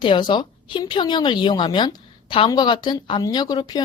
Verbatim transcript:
되어서 흰 평형을 이용하면 다음과 같은 압력으로 표현